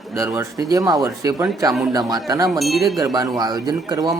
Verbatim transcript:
દર વર્ષની જેમ આ વર્ષે પણ ચામુંડા માતાના મંદિરે ગરબાનું આયોજન કરવામાં